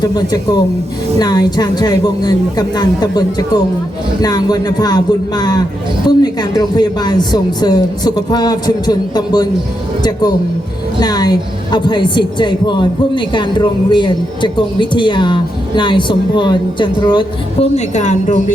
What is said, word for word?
ตำบลจะกงนายชาญชัยวงเงินกำนันตำบลจะกงนางวรรณภาบุญมาผู้อำนวยการโรงพยาบาลส่งเสริมสุขภาพชุมชนตำบลจะกงนายอภัยสิทธิ์ใจพรผู้อำนวยการโรงเรียนจะกงวิทยานายสมพรจันทรสผู้อำนวยการโรงเรียน